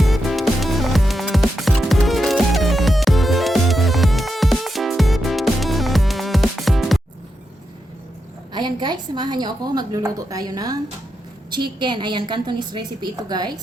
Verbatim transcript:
Ayan guys, samahan niyo ako, magluluto tayo ng chicken. Ayan, Cantonese recipe ito guys.